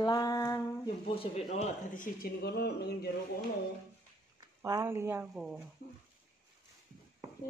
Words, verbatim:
lang yang bos sampai nolak tadi si Cin kono nang jero kono wali aku